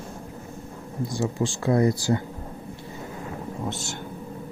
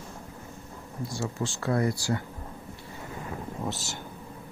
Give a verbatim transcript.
запускається ось.